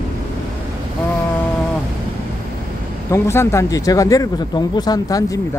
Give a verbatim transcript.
어, 동부산 단지, 제가 내린 곳은 동부산 단지입니다.